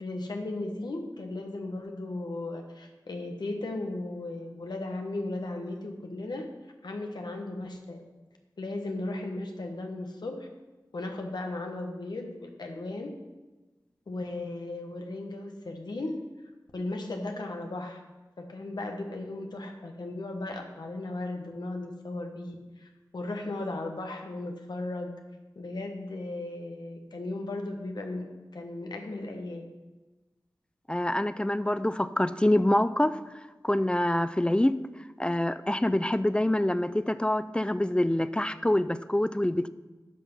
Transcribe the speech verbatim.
في شم النسيم كان لازم برضو آه، تيتا وولاد عمي وولاد عمتي وكلنا. عمي كان عنده مشتل، لازم نروح المشتل ده من الصبح، وناخد بقى معانا البيض والألوان و- والرنجة والسردين. والمشتل ده كان على بحر، فكان بقى بيبقى يوم تحفة. كان بيقعد بقى يقطع لنا ورد ونقعد نتصور بيه، ونروح نقعد على البحر ونتفرج. بجد آه، كان يوم برضو بيبقى من كان من أجمل الأيام. آه، انا كمان برضو فكرتيني بموقف. كنا في العيد. آه، احنا بنحب دايما لما تيتا تقعد تخبز الكحك والبسكوت والبتنجان